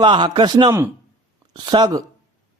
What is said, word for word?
वाह कृष्णम सग